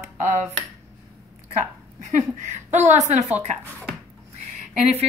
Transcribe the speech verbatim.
of cup, a little less than a full cup. And if you're